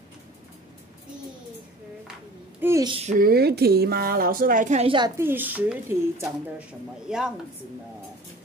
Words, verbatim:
第十题吗？老师来看一下第十题长得什么样子呢？